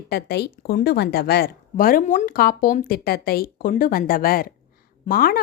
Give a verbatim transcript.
திட்டத்தை கொண்டு வந்தவர். வருமுன் காப்போம் திட்டத்தை கொண்டு வந்தவர். மாணவ